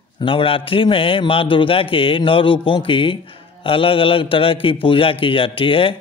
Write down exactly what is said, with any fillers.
नवरात्रि में माँ दुर्गा के नौ रूपों की अलग अलग तरह की पूजा की जाती है।